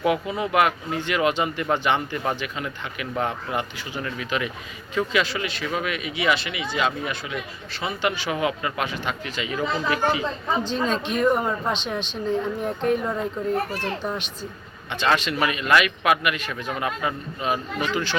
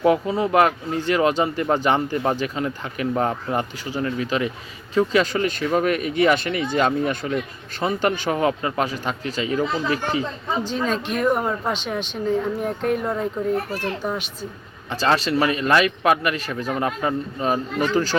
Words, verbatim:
কখনো বা নিজের অজান্তে বা জানতে বা যেখানে থাকেন বা আপনার আত্মীয় স্বজনের ভিতরে কেউ কি আসলে সেভাবে এগিয়ে আসেনি যে আমি আসলে সন্তান সহ আপনার পাশে থাকতে চাই, এরকম ব্যক্তি? জি না, কেউ আমার পাশে আসেনি, আমি একাই লড়াই করে এই পর্যন্ত আসছি। আচ্ছা, আসছেন মানে লাইফ পার্টনার হিসেবে, যেমন আপনার নতুন